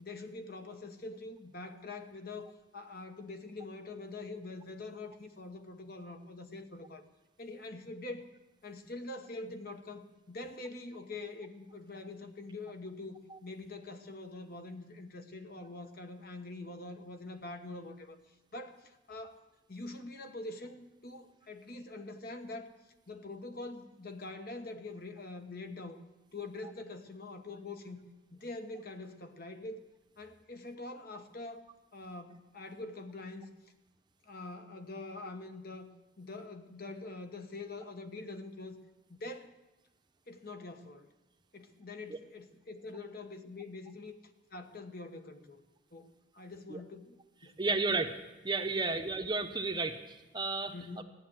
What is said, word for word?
there should be proper systems to backtrack whether uh, uh, to basically monitor whether he whether or not he followed the protocol or not, or the sales protocol. And, he, and if he did, and still the sales did not come, then maybe okay, it would have been something due, due to maybe the customer wasn't interested or was kind of angry, was or was in a bad mood or whatever. But uh, you should be in a position to at least understand that the protocol, the guidelines that you have uh, laid down to address the customer or to approach him, they have been kind of complied with. And if at all after uh, adequate compliance, uh, the I mean the the the uh, the sale or the deal doesn't close, then it's not your fault. It's then it's it's it's the result of basically basically factors beyond your control. So I just want to. Yeah, you're right. Yeah, yeah, yeah you're absolutely right. Uh, mm-hmm.